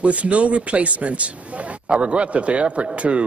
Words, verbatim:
with no replacement. I regret that the effort to